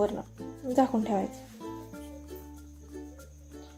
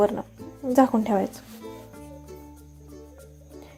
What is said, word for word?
वरनं झाकून ठेवायचं.